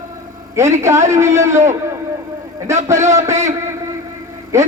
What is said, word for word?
എനിക്കാരുമില്ലല്ലോ, എന്റെ അപ്പനും അമ്മയും